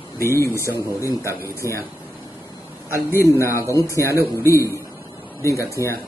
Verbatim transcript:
礼义上互恁大家听。啊，恁若讲听了有理，恁甲听。